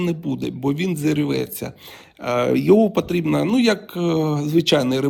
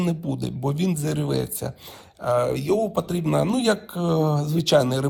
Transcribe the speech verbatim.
не буде, бо він зірветься. Його потрібно, ну як звичайний ремонт.